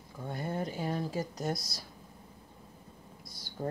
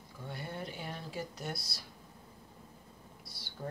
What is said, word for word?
Go ahead and get this